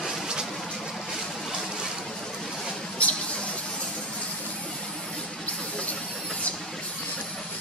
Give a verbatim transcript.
(no speech)